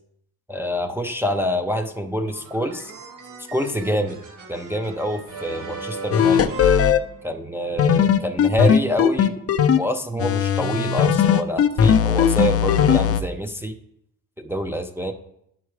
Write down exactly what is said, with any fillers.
آه، اخش على واحد اسمه بول سكولز. سكولز جامد، كان جامد قوي في مانشستر يونايتد. كان آه، كان مهاري قوي. واصلا هو مش طويل اصلا ولا تخين، هو قصير برضه، بيعمل زي ميسي في الدوري الاسباني.